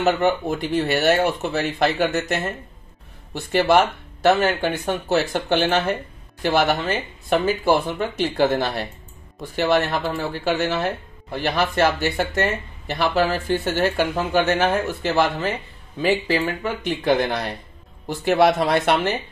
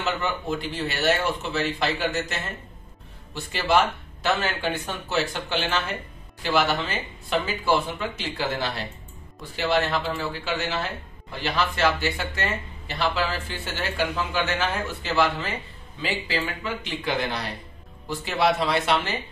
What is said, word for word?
Number पर OTP भेजा जाएगा, उसको वेरीफाई कर देते हैं। उसके बाद टर्म एंड कंडीशन को एक्सेप्ट कर लेना है। उसके बाद हमें सबमिट के ऑप्शन पर क्लिक कर देना है। उसके बाद यहाँ पर हमें ओके कर देना है और यहाँ से आप देख सकते हैं यहाँ पर हमें फिर से जो है कंफर्म कर देना है। उसके बाद हमें मेक पेमेंट पर क्लिक कर देना है। उसके बाद हमारे सामने